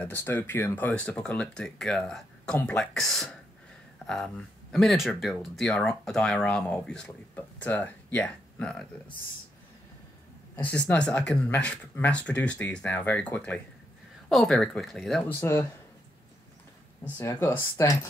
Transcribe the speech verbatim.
dystopian post-apocalyptic uh, complex. Um, a miniature build, a, dior a diorama, obviously, but uh, yeah, no, it's, it's just nice that I can mass, mass produce these now very quickly. Oh, very quickly. That was, uh, let's see, I've got a stack